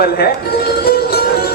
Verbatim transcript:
है